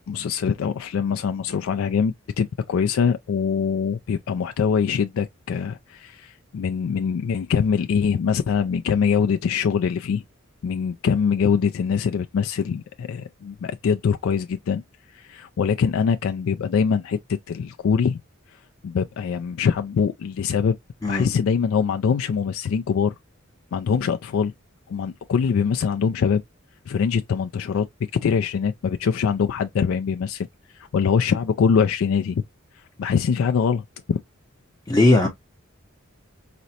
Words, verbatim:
مسلسلات او افلام مثلا مصروف عليها جامد بتبقى كويسه، وبيبقى محتوى يشدك من من من كم الايه مثلا، من كم جوده الشغل اللي فيه، من كم جوده الناس اللي بتمثل، آه، مأدية الدور كويس جدا. ولكن انا كان بيبقى دايما حته الكوري ببقى يعني مش حابه لسبب. مم. بحس دايما هو ما عندهمش ممثلين كبار، ما عندهمش اطفال. هم عن- كل اللي بيمثل عندهم شباب في رينج التمنتاشرات بالكتير عشرينات، ما بتشوفش عندهم حد اربعين بيمثل، ولا هو الشعب كله عشريناتي. بحس ان في حاجه غلط. ليه يا عم؟